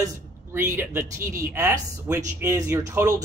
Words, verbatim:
Read the T D S, which is your total